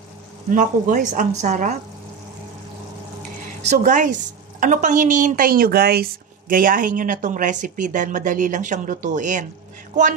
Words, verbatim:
Naku guys, ang sarap. So guys, ano pang hinihintay nyo guys? Gayahin nyo na tong recipe dahil madali lang siyang lutuin. Kung ano